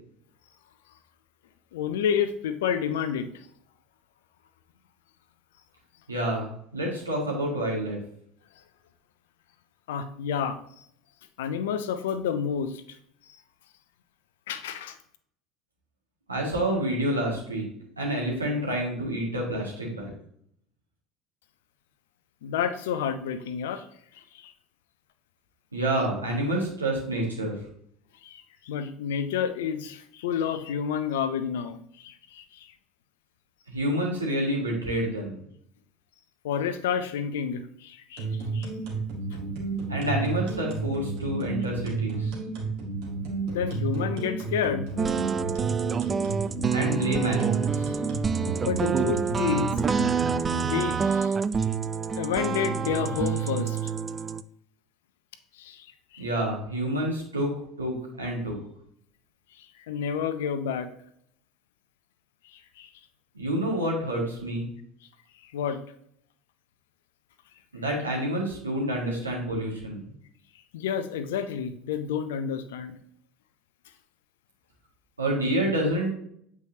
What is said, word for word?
Only if people demand it. Yeah, let's talk about wildlife. Ah, yeah, animals suffer the most. I saw a video last week, an elephant trying to eat a plastic bag. That's so heartbreaking, yeah. Yeah, animals trust nature. But nature is full of human garbage now. Humans really betrayed them. Forests are shrinking. And animals are forced to enter cities Then human get scared. and blame animals. But trees, we abandoned their home first. Yeah, humans took, took, and took. And never gave back. You know what hurts me? What? That animals don't understand pollution. Yes, exactly. They don't understand. A deer doesn't